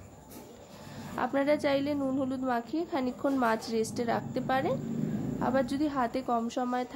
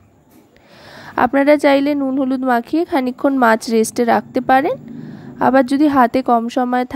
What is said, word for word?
আপনারা চাইলে নুন হলুদ মাখিয়ে খানিকক্ষণ মাছ রেস্টে রাখতে পারেন। আবার যদি হাতে কম সময়